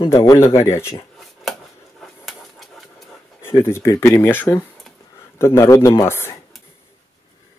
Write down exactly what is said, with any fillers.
Ну, довольно горячий. Все это теперь перемешиваем до однородной массы.